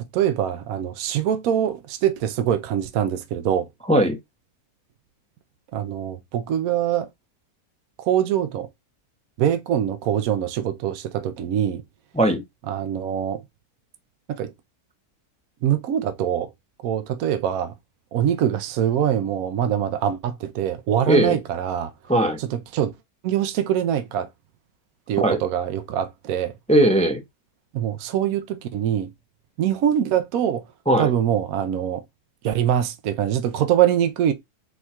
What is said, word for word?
例えば、あの、仕事をしてってすごい感じたんですけれど、はい。あの、僕が工場の、ベーコンの工場の仕事をしてた時に、はい。あの、なんか、向こうだと、こう、例えば、お肉がすごいもうまだまだ余ってて終わらないええ。から、はい。ちょっと今日残業してくれないかっていうはい。ことがよくあって、ええ。でもそういう時に、日本だとはい。多分もう、あの、やりますっていう感じ、ちょっと言葉ににくい